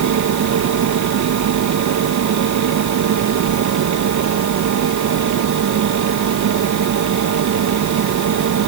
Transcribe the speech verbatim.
(no speech)